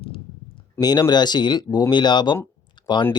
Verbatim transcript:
മീനം രാശിയിൽ ഭൂമിലാഭം, പാണ്ഡ്യം,